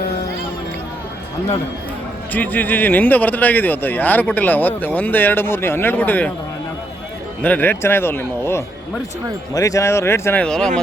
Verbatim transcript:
ಹನ್ನೆರಡು G G G G ನಿಮ್ಮದು birthday ಆಗಿದೆ ಇವತ್ತು. ಯಾರು ಕೊಟ್ಟಿಲ್ಲ ಒಂದು ಒಂದು ಎರಡು ಮೂರು ನೀವು ಹನ್ನೆರಡು ಕೊಟ್ಟಿರಿ ಅಂದರೆ ರೇಟ್ ಚೆನ್ನಾಗಿದಾವಲ್ಲ ನಿಮ್ಮವು? ಮರಿ ಚೆನ್ನಾಗಿತ್ತು ಮರಿ ಚೆನ್ನಾಗಿದಾವೆ ರೇಟ್ ಚೆನ್ನಾಗಿದಾವಲ್ಲ.